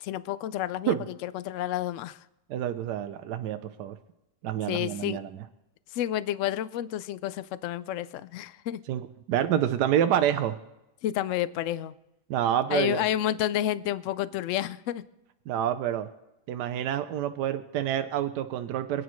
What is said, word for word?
Si no puedo controlar las mías, ¿para qué quiero controlar las demás? Exacto, o sea, la- las mías, por favor. Las mías, las Sí, mías, las mías, sí. las mías. cincuenta y cuatro punto cinco se fue también por esa. Cinco. Berta, entonces está medio parejo. Sí, está medio parejo. No, pero Hay, hay un yo- montón de gente un poco turbia. no, pero ¿te imaginas uno poder tener autocontrol perfecto?